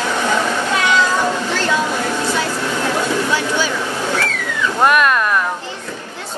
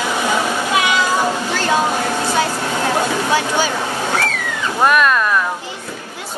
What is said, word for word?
Wow. Three dollars. Besides, I want to buy toy. Wow.